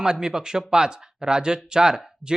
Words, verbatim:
आम आदमी पक्ष पाच, राजद चार, जे